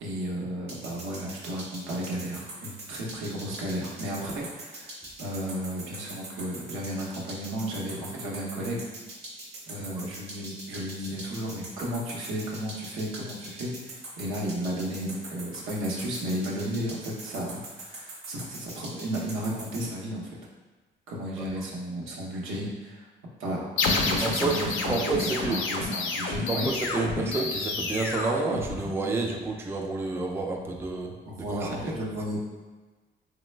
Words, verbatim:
Et euh, bah voilà, je te raconte pas la galère, une très très grosse galère. Mais après, euh, bien sûr, donc, euh, j'avais un accompagnement, j'avais en fait j'avais un collègue, euh, je, lui, je lui disais toujours mais comment tu fais, comment tu fais, comment tu fais. Et là il m'a donné, donc euh, c'est pas une astuce, mais il m'a donné en fait sa, sa, sa propre, il m'a raconté sa vie en fait, comment il gérait son, son budget. Voilà. En fait, c'était une personne qui s'était bien étonnant, tu le voyais, du coup tu as voulu avoir un peu de, de voilà, je le voyais